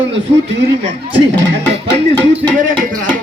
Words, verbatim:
சூட்டு உரிமை அந்த பள்ளி சூட்டு வேற